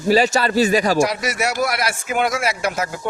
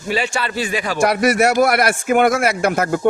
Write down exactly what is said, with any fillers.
মিলাই চার পিস দেখাবো চার পিস দেখাবো আর আজকে মনে করেন একদম থাকবে